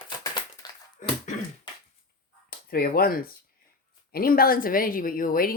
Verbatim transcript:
Three of Wands. An imbalance of energy, but you were waiting